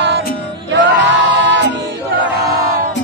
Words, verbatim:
llorar y llorar.